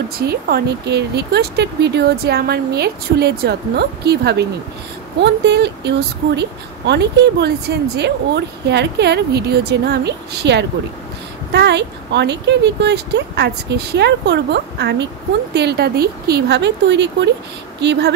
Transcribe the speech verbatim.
করছি অনেকের requested video যে আমার মেয়ের চুলের যত্ন কিভাবে নিই, কোন তেল ইউজ করি। অনেকেই বলেছেন যে ওর হেয়ার কেয়ার ভিডিও যেন আমি শেয়ার করি, তাই অনেকের রিকোয়েস্টে আজকে শেয়ার করব আমি কোন তেলটা দিই, কিভাবে তৈরি করি, কিভাবে